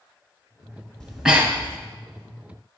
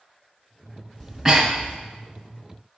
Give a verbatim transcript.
(no speech)